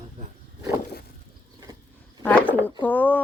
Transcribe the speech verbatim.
ปลาถือโค